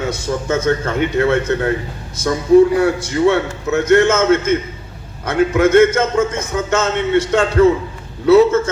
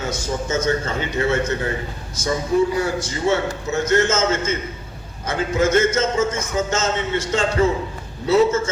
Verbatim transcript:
स्वतःच काही ठेवायचं नाही, संपूर्ण जीवन प्रजेला व्यतीत आणि प्रजेच्या प्रती श्रद्धा आणि निष्ठा ठेवून लोक